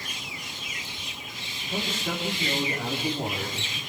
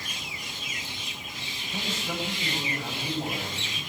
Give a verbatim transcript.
What the stuff is going out of the water?